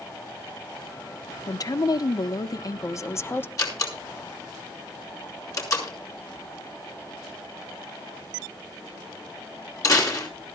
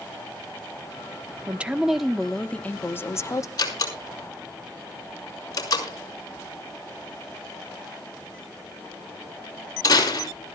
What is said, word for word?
When terminating below the ankles, it is held